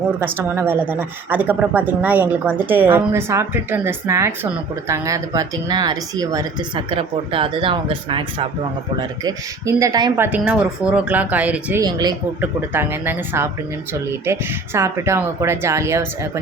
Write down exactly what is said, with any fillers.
ஒரு கஷ்டமான வேலை தானே. அதுக்கப்புறம் பார்த்திங்கன்னா எங்களுக்கு வந்துட்டு அவங்க சாப்பிட்டுட்டு அந்த ஸ்நாக்ஸ் ஒன்று கொடுத்தாங்க. அது பார்த்திங்கன்னா அரிசியை வறுத்து சர்க்கரை போட்டு அதுதான் அவங்க ஸ்நாக்ஸ் சாப்பிடுவாங்க போல இருக்குது. இந்த டைம் பார்த்திங்கன்னா ஒரு ஃபோர் ஓ கிளாக் ஆயிடுச்சு. எங்களையும் கூப்பிட்டு கொடுத்தாங்க, இந்தாங்க சாப்பிடுங்கன்னு சொல்லிட்டு சாப்பிட்டுட்டு அவங்க கூட ஜாலியாக கொஞ்சம்